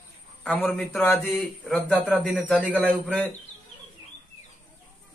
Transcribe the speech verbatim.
आमर मित्र आज रथयात्रा दिन चलीगला उपरे